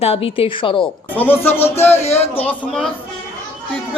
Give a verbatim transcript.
দাবিতে সরব। সমস্যা বলতে এ দশ মাস